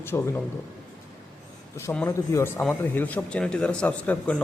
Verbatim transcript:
অভিনন্দন। তো সম্মানিত ভিউয়ার্স, আমাদের হেলথ শপ চ্যানেলটি যারা সাবস্ক্রাইব করেন